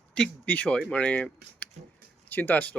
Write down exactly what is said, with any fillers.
ঠিক বিষয় মানে চিন্তা আসলো